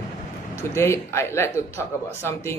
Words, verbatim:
Today, I'd like to talk about something